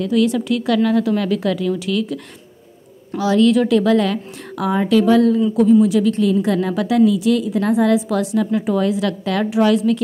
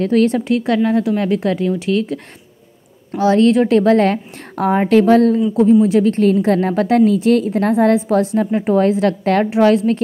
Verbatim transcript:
तो ये सब ठीक करना था तो मैं अभी कर रही हूँ ठीक। और ये जो टेबल है आ, टेबल को भी मुझे भी क्लीन करना है। पता है नीचे इतना सारा स्पर्श ने अपना टॉयज रखता है, टॉयज में